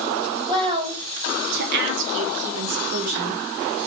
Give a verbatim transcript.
Well, to ask you to keep in seclusion.